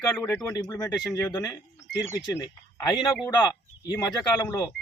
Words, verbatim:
White card కూడా ఎటువంటి implementation చేయొద్దని తీర్పు ఇచ్చింది. అయినా కూడా ఈ మధ్యకాలంలో